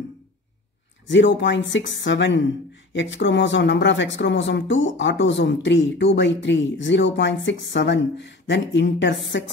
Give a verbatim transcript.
zero point six seven. X chromosome, number of X chromosome two, autosome three, two by three, zero point six seven. Then intersex